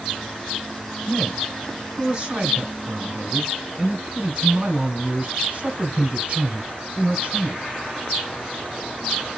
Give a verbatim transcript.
Who assigned that crown, lady, and has put it to my long ears, suffered him to turn it in our trade?